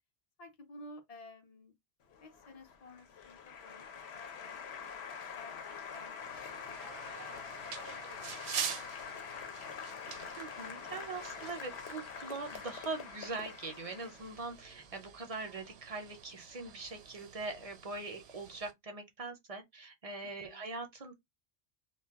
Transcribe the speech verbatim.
Sanki bunu, emm, beş sene sonrasında böyle tekrar denemek ister miydim? Hı hı. Yani, aslında evet, bu kulağa daha güzel geliyor. En azından, eee, bu kadar radikal ve kesin bir şekilde, eee, böyle olacak demektense, Hı eee, hı. hayatın